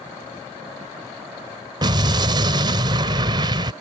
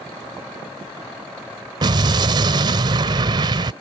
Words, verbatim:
(no speech)